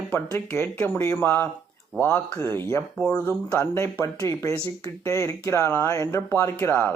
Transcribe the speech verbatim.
பற்றி கேட்க முடியுமா? வாக்கு எப்பொழுதும் தன்னை பற்றி பேசிக்கிட்டே இருக்கிறானா என்று பார்க்கிறார்.